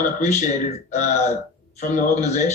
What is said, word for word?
appreciated uh, from the organization.